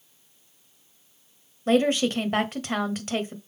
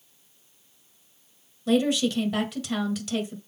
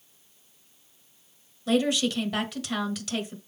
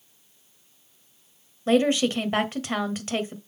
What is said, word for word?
Later she came back to town to take the